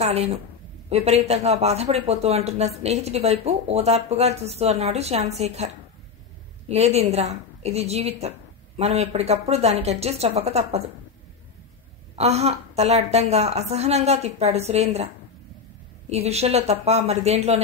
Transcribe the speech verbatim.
కాలేను. విపరీతంగా బాధపడిపోతూ అంటున్న స్నేహితుడి వైపు ఓదార్పుగా చూస్తూ అన్నాడు శ్యామ్శేఖర్. లేదింద్ర, ఇది జీవితం. మనం ఎప్పటికప్పుడు దానికి అడ్జస్ట్ అవ్వక తప్పదు. ఆహా, తల అడ్డంగా అసహనంగా తిప్పాడు సురేంద్ర. ఈ విషయంలో తప్ప మరి దేంట్లోనే